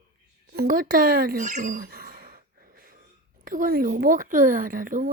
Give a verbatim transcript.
이거 타야 되고, 이건 로벅스야. 나도